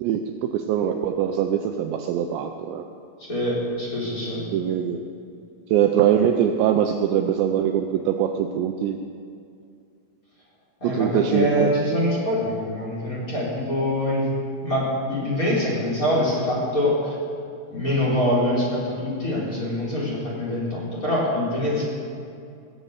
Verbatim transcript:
Sì, che poi quest'anno la quota della salvezza si è abbassata tanto, Sì, sì, sì, eh. sì. Quindi, cioè, probabilmente il Parma si potrebbe salvare con trentaquattro punti o Eh, ma perché ci trentacinque. sono squadre che non fanno... Cioè, tipo... il- Ma il Venezia che pensavo avesse fatto meno gol rispetto a tutti, anche se il Monza è riuscito a farne ventotto, però il Venezia